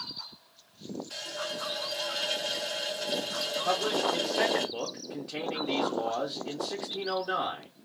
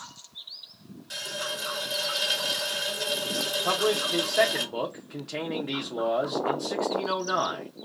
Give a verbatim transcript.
Published his second book containing these laws in sixteen oh nine.